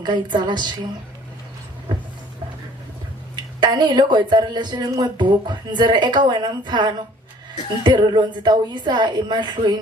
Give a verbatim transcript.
nga itsala swin'we tanihiloko hi tsarile swilo n'we buku ndzi ri eka wena Mfano ntirho lowu ndzi ta wu yisa emahlweni.